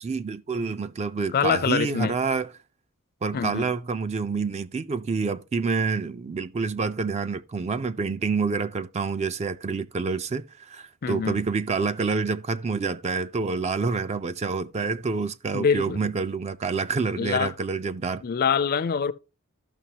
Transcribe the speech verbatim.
जी बिल्कुल, मतलब काला कलर काही इसमें। हरा, पर हम्म हम्म। काला का मुझे उम्मीद नहीं थी, क्योंकि अब की मैं बिल्कुल इस बात का ध्यान रखूंगा। मैं पेंटिंग वगैरह करता हूँ जैसे एक्रिलिक कलर से, तो हम्म कभी हम्म। कभी काला कलर जब खत्म हो जाता है तो लाल और हरा बचा होता है, तो उसका उपयोग बिल्कुल। मैं कर लूंगा। काला कलर, ला गहरा कलर जब डार्क। लाल रंग और